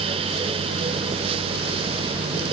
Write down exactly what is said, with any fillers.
(no speech)